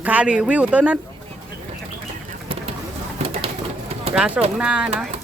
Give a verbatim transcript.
ค่ารีวิวตัวนั้นราสงหน้านะ